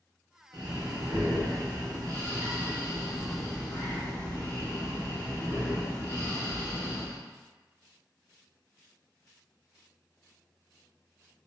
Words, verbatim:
(no speech)